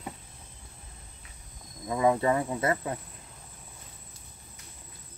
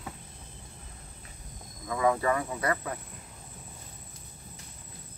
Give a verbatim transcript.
Lâu lâu cho nó con tép thôi.